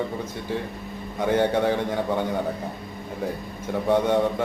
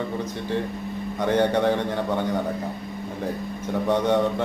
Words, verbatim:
കുറിച്ചിട്ട് അറിയാ കഥകൾ ഇങ്ങനെ പറഞ്ഞു നടക്കാം അല്ലേ? ചിലപ്പോൾ അത് അവരുടെ